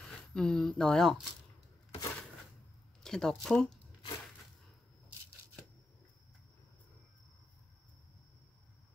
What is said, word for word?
음, 넣어요. 이렇게 넣고